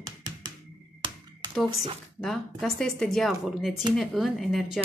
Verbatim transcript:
toxic, da? Că asta este diavolul, ne ține în energia